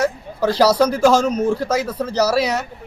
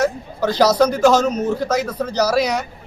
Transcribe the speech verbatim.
ਪ੍ਰਸ਼ਾਸਨ ਦੀ ਤੁਹਾਨੂੰ ਮੂਰਖਤਾ ਹੀ ਦੱਸਣ ਜਾ ਰਹੇ ਹਾਂ